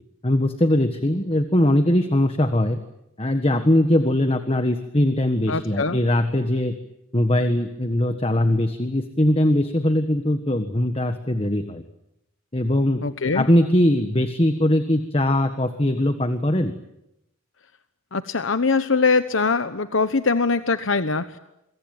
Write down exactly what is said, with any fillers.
আমি বুঝতে পেরেছি। এরকম অনেকেরই সমস্যা হয়। আ যে আপনি যে বললেন আপনার স্ক্রিন টাইম বেশি। আচ্ছা। আপনি রাতে যে মোবাইল এগুলো চালান বেশি। স্ক্রিন টাইম বেশি হলে কিন্তু চ ঘুমটা আসতে দেরি হয়। এবং ওকে। আপনি কি বেশি করে কি চা, কফি এগুলো পান করেন? আচ্ছা, আমি আসলে চা বা কফি তেমন একটা খাই না।